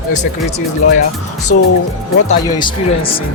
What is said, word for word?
a securities lawyer. So what are your experiences in